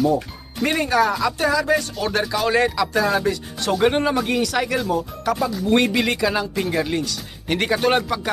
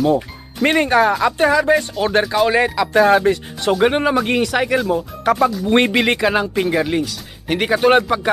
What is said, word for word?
mo. Meaning, uh, after harvest, order ka ulit after harvest. So, ganun na magiging cycle mo kapag bumibili ka ng fingerlings. Hindi katulad pagka